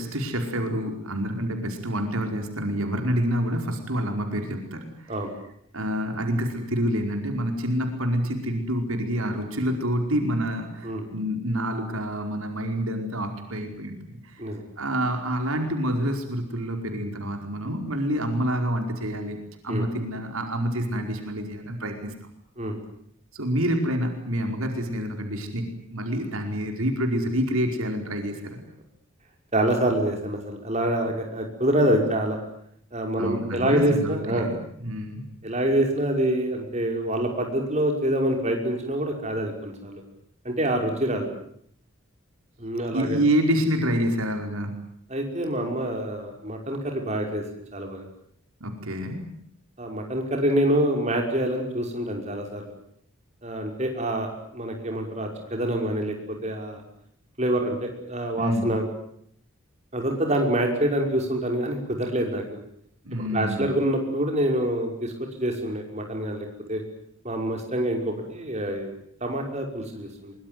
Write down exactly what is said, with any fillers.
Best chef ఎవరు? అందరికంటే best వంట ఎవరు చేస్తారని ఎవరిని అడిగినా గూడా ఫస్ట్ వాళ్ళ అమ్మ పేరు చెప్తారు. అవును. ఆహ్, అది ఇంక అసలు తిరుగులేదంటే మన చిన్నప్పటి నుంచి తింటూ పెరిగి ఆ రుచులతోటి మన హ్మ్. న్ నాలుక, మన మైండ్ అంతా ఆక్యుపై అయిపోయి ఉంటుంది. నిజం. ఆహ్, అలాంటి మధుర స్మృతుల్లో పెరిగిన తర్వాత మనం మళ్ళీ అమ్మలాగా వంట చేయాలి. అమ్మ హ్మ్. తిన్న అ అమ్మ చేసిన ఆ డిష్ మళ్ళీ చేయాలని ప్రయత్నిస్తాం. హ్మ్. సో, మీరెప్పుడైనా మీ అమ్మగారు చేసిన ఏదైనా ఒక డిష్‌ని మళ్ళీ దాన్ని రీప్రొడ్యూస్, రీక్రియేట్ చేయాలని ట్రై చేశారా? చాలా సార్లు చేశానసలు. అలాగా ఆహ్, కుదరదది చాలా. ఆహ్, మనం అవును. ఎలాగ హండ్రెడ్ పర్సెంట్ చేసినా ఆ! దొరకలేదు. హ్మ్. ఎలాగ చేసినా అది అంటే వాళ్ళ పద్ధతిలో చేద్దామని ప్రయత్నించినా గూడా కాదది కొన్నిసార్లు. అంటే ఆ రుచి రాదు. హ్మ్. ఏ అలాగే ఏ డిష్‌ని ట్రై చేశారు అలాగా? అయితే మా అమ్మ మటన్ కర్రీ బాగా చేస్తది చాలా బాగా. ఓకే. ఆ మటన్ కర్రీ నేను మ్యాచ్ చేయాలని చూస్తుంటాను చాలా సార్లు. ఆహ్, అంటే ఆహ్, మనకేమంటారు ఆ చిక్కదనం గాని, లేకపోతే ఆ ఫ్లేవర్ అంటే ఆహ్, హ్మ్. వాసన అదంతా దానికి మ్యాచ్ చేయడానికి చూస్తుంటాను గానీ కుదరలేదు నాకు. ఇప్పుడు హ్మ్. బ్యాచిలర్‌గా ఉన్నప్పుడు గూడా నేను తీసుకొచ్చి చేస్తుండే మటన్ గాని, లేకపోతే మా అమ్మ ఇష్టంగా ఇంకొకటి ఆహ్, ఇది టమాటా పులుసు చేస్తుండే.